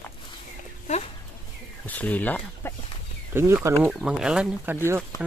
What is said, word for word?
Hah? Selila. Jeung kan Mang Elan ka dieu kan